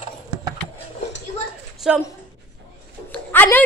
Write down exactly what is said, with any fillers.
So, I know